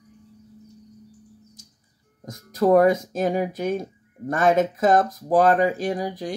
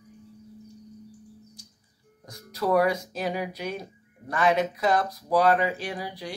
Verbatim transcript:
Taurus energy, Knight of Cups, water energy.